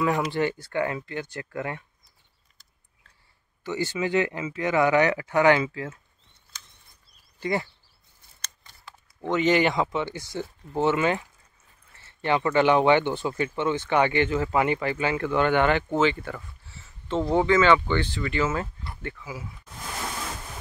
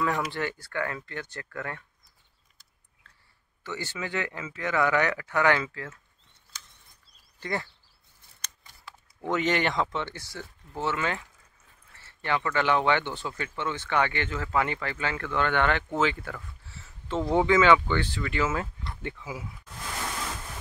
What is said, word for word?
में हम जो है इसका एम्पियर चेक करें तो इसमें जो एम्पियर आ रहा है अठारह एम्पियर, ठीक है। और ये यहाँ पर इस बोर में यहाँ पर डला हुआ है दो सौ फीट पर, और इसका आगे जो है पानी पाइपलाइन के द्वारा जा रहा है कुएं की तरफ, तो वो भी मैं आपको इस वीडियो में दिखाऊंगा।